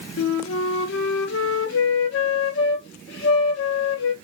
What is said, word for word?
(no speech)